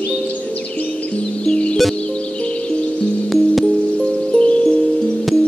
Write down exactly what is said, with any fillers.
(no speech)